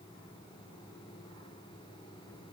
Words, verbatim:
(no speech)